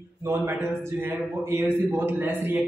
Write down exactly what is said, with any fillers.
non metals जो है वो एयर से बहुत लेस रिएक्ट